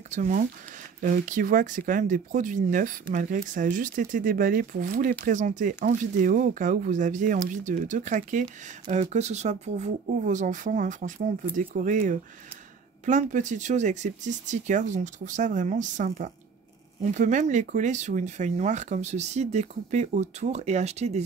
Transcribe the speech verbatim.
Exactement. Euh, qui voit que c'est quand même des produits neufs, malgré que ça a juste été déballé pour vous les présenter en vidéo, au cas où vous aviez envie de, de craquer, euh, que ce soit pour vous ou vos enfants. Hein. Franchement, on peut décorer euh, plein de petites choses avec ces petits stickers, donc je trouve ça vraiment sympa. On peut même les coller sur une feuille noire comme ceci, découper autour et acheter des